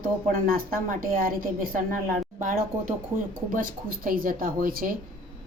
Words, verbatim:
તો પણ નાસ્તા માટે આ રીતે બેસનના લાડુ બાળકો તો ખૂબ જ ખુશ થઈ જતા હોય છે।